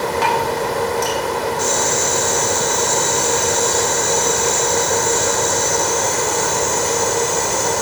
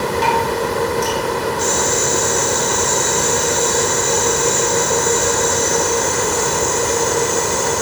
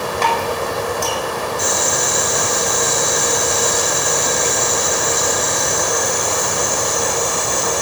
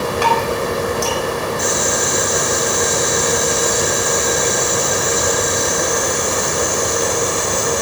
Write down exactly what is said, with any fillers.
(no speech)